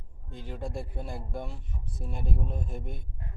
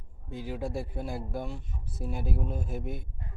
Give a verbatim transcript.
ভিডিওটা দেখবেন, একদম সিনারিগুলো হেভি